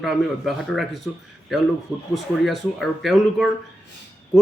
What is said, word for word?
আমি অব্যাহত ৰাখিছোঁ তেওঁলোক সোধপোছ কৰি আছোঁ আৰু তেওঁলোকৰ